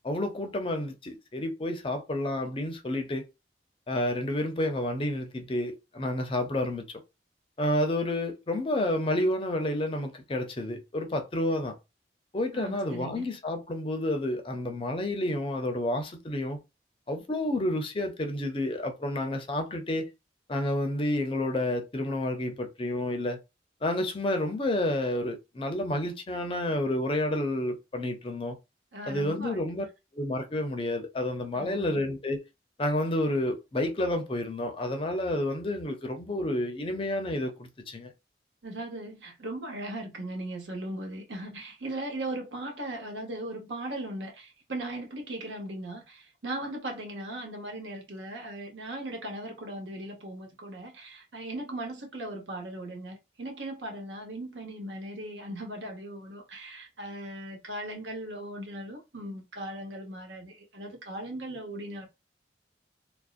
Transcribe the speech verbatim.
அவ்ளோ கூட்டமா இருந்துச்சு. சரி போய் சாப்பிடலாம் அப்படின்னு சொல்லிட்டு, அ ரெண்டு பேரும் போய் அங்க வண்டிய நிறுத்திட்டு, நாங்க சாப்பிட ஆரம்பிச்சோம். அ அது ஒரு ரொம்ப மலிவான விலையில நமக்கு கிடைச்சது. ஒரு ரூ. பத்து தான். போயிட்டு ஆ ஆனா அது சரிங்க. வாங்கி சாப்பிடும்போது, அது அந்த மழையிலயும், அதோட வாசத்துலயும் அவ்ளோ ஒரு ருசியா தெரிஞ்சது. அப்புறம் நாங்க சாப்பிட்டுட்டே, நாங்க வந்து எங்களோட திருமண வாழ்க்கை பற்றியும், இல்ல நாங்க சும்மா ரொம்ப ஒரு நல்ல மகிழ்ச்சியான ஒரு உரையாடல் பண்ணிட்டுருந்தோம். ஆ அது ரொம்ப வந்து ரொம்ப அழகு. மறக்கவே முடியாது. அது அந்த ஓ! மலையில நின்னுட்டு, நாங்க வந்து ஒரு பைக்ல தான் போயிருந்தோம். அதனால அது வந்து எங்களுக்கு ரொம்ப ஒரு இனிமையான இத குடுத்துச்சுங்க. அதாவது ரொம்ப அழகா இருக்குங்க நீங்க சொல்லும்போதே. இதுல இத ஒரு பாட்ட அதாவது ஒரு பாடல் ஒண்ணு. இப்ப நான் எப்படி கேட்கிறேன் அப்டின்னா, நான் வந்து பார்த்தீங்கன்னா, அந்த மாரி நேரத்துல அ நான் என்னோட கணவர் கூட வந்து வெளியில போம்போது கூட, அ எனக்கு மனசுக்குள்ள ஒரு பாடல் ஓடுங்க. எனக்கு என்ன பாடல்னா, "வெண்பனி மலரே" அந்த பாட்டு அப்படியே ஓடும். அ "காலங்கள் ஓடினாலும் ம் காலங்கள் மாறாது." அதாவது காலங்கள் ஓடினால்